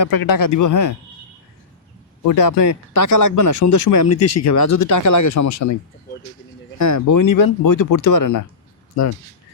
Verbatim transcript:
আপনাকে টাকা দিব, হ্যাঁ ওইটা আপনি টাকা লাগবে না, সন্ধ্যার সময় এমনিতেই শিখাবে, আর যদি টাকা লাগে সমস্যা নেই। হ্যাঁ বই নেবেন, বই তো পড়তে পারে না, ধরেন